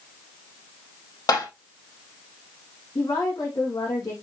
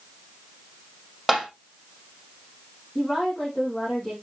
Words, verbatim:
He ride like those latter day